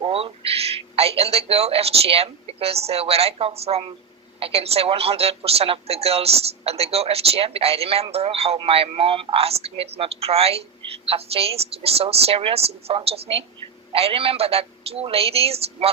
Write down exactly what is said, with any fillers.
old, I undergo F G M because uh, where I come from, I can say one hundred percent of the girls undergo F G M. I remember how my mom asked me to not cry, her face to be so serious in front of me. I remember that two ladies, one